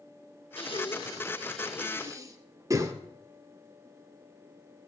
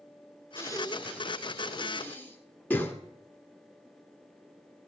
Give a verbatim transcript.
(no speech)